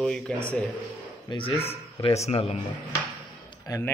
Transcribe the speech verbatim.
So you can say this is rational number. And